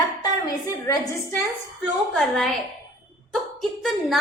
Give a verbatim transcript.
conductor में से resistance flow कर रहा है, तो कितना